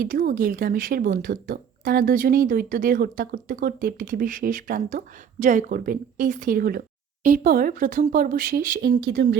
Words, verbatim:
কেতু ও গিলগামেশের বন্ধুত্ব। তারা দুজনেই দৈত্যদের হত্যা করতে করতে পৃথিবীর শেষ প্রান্ত জয় করবেন, এই স্থির হলো। এরপর প্রথম পর্ব শেষ। এনকিদুর